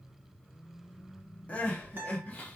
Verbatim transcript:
(no speech)